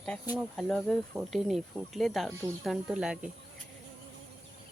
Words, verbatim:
এখনও ভালোভাবে ফোটেনি, ফুটলে দুর্দান্ত লাগে।